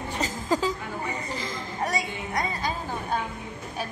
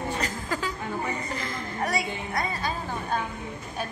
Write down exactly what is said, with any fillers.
like I, I don't know. Um,